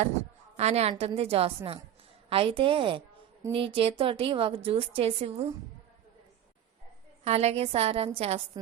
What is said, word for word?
అని అంటుంది జ్యోత్స్న. అయితే నీ చేత్తోటి ఒక జ్యూస్ చేసివ్వు. అలాగే సార్ అని చేస్తుంది.